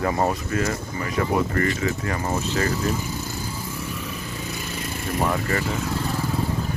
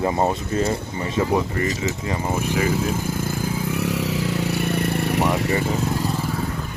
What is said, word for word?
जम हाउस भी है, हमेशा बहुत भीड़ रहती है हमें उस साइड दिन। ये मार्केट है।